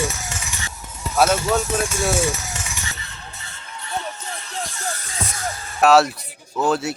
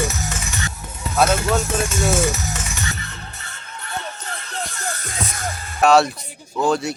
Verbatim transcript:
ভালো গোল করে দিল। ও